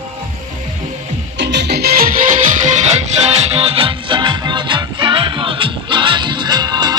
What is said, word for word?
(no speech)